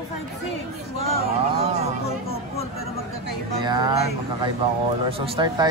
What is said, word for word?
five six. Wow. Wow. Couple, couple. Pero magkakaiba ang kulay. Ayan, magkakaiba ang color. So start tayo.